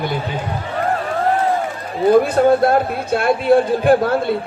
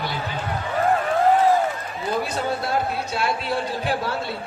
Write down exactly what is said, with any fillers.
वो भी समझदार थी, चाय दी और जुल्फे बांध ली।